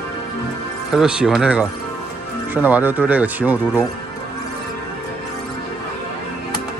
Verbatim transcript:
他就喜欢这个，圣诞娃就对这个情有独钟。